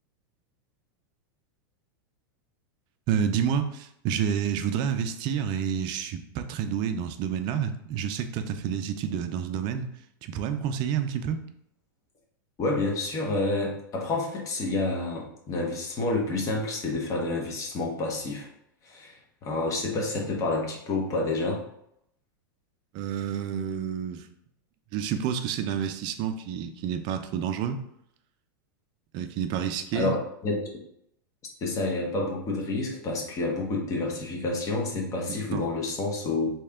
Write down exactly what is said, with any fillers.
Euh, dis-moi, j'ai- je voudrais investir et je suis pas très doué dans ce domaine-là. Je sais que toi, tu as fait des études dans ce domaine. Tu pourrais me conseiller un petit peu? Ouais, bien sûr. euh, après, en fait, c'est- il y a l'investissement le plus simple, c'est de faire de l'investissement passif. Alors, je sais pas si ça te parle un petit peu ou pas déjà. Euh, je suppose que c'est de l'investissement qui, qui n'est pas trop dangereux, euh, qui n'est pas risqué. Alors, il y a- c'est ça, il n'y a pas beaucoup de risques parce qu'il y a beaucoup de diversification. C'est passif D'accord. dans le sens où